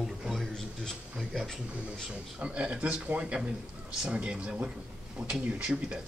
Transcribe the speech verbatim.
older players that just make absolutely no sense. Um, at this point, I mean, seven games in, what, what can you attribute that